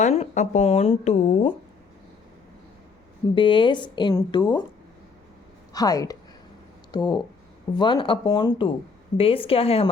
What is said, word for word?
One upon two base into height. तो one upon two base क्या है हमारा